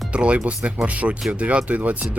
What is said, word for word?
тролейбусних маршрутів дев'ятої двадцять другої